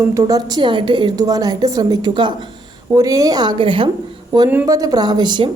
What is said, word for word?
തുടർച്ചയായിട്ട് എഴുതുവാനായിട്ട് ശ്രമിക്കുക. ഒരേ ആഗ്രഹം ഒൻപത് പ്രാവശ്യം